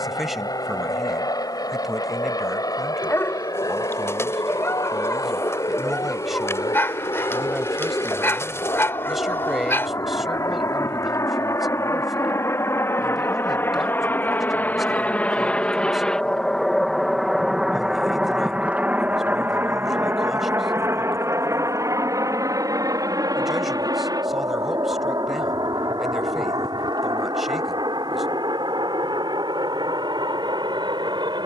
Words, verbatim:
sufficient for my head, I put in a dark lantern, all closed, closed, no light showing up, and then I thrust it in. Mister Graves was certainly under the influence of morphine, and the only doctor question was how he became so. On the eighth night, I was more than usually cautious in opening the door. The Jesuits saw their hopes struck down, and their faith, though not shaken, was